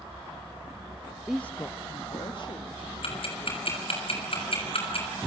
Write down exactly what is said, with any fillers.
He's got some groceries.